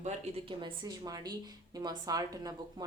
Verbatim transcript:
number ಇದಕ್ಕೆ message ಮಾಡಿ ನಿಮ್ಮ ಸಾಲ್ಟನ್ನು ಬುಕ್ ಮಾಡಿ